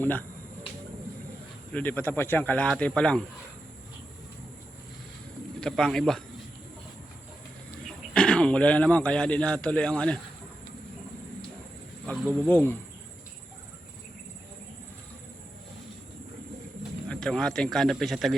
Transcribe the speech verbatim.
muna. Pero di pa tapos yan, kalahati pa lang. Ito pa ang iba. Mula na naman, kaya di natuloy ang ano, pagbububong. At yung ating canopy sa tagilid.